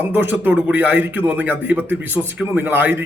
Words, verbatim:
സന്തോഷത്തോടു കൂടി ആയിരിക്കുന്നു എന്ന് ഞാൻ ദൈവത്തിൽ വിശ്വസിക്കുന്നു. നിങ്ങൾ ആയിരിക്കും.